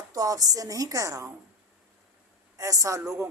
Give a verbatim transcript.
तो आपसे नहीं कह रहा हूँ, ऐसा लोगों